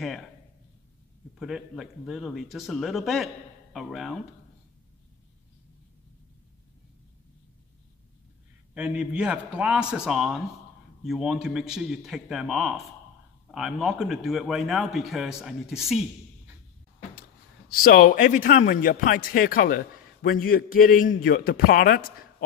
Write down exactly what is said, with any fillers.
hair. You put it like literally just a little bit around. And if you have glasses on, you want to make sure you take them off. I'm not going to do it right now because I need to see. So every time when you apply hair color, when you're getting your, the product